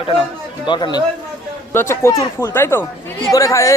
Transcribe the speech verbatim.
দরকার নেই। হচ্ছে কচুর ফুল, তাই তো? কি করে খায়?